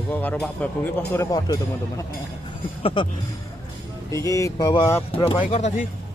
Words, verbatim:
Kok karo Pak Babung iki posture padha teman-teman. Iki bawa berapa ekor tadi?